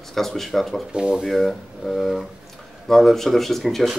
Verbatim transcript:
zgasły światła w połowie, no ale przede wszystkim cieszy